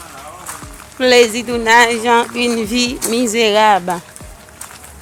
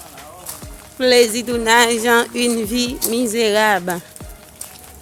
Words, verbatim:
Plaisir d'un argent, une vie misérable.